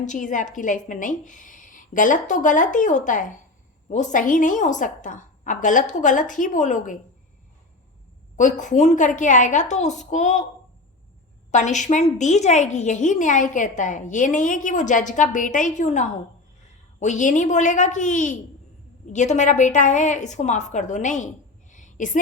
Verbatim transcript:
चीज़ है आपकी लाइफ में। नहीं, गलत तो गलत ही होता है, वो सही नहीं हो सकता। आप गलत को गलत ही बोलोगे। कोई खून करके आएगा तो उसको पनिशमेंट दी जाएगी, यही न्याय कहता है। ये नहीं है कि वो जज का बेटा ही क्यों ना हो, वो ये नहीं बोलेगा कि ये तो मेरा बेटा है इसको माफ़ कर दो। नहीं, इसने